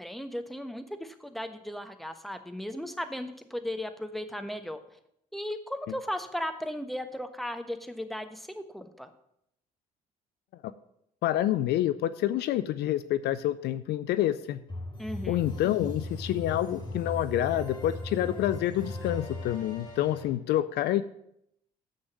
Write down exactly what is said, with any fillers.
prende, eu tenho muita dificuldade de largar, sabe? Mesmo sabendo que poderia aproveitar melhor. E como que eu faço para aprender a trocar de atividade sem culpa? Ah, parar no meio pode ser um jeito de respeitar seu tempo e interesse. Ou Uhum. então, insistir em algo que não agrada pode tirar o prazer do descanso também. Então, assim, trocar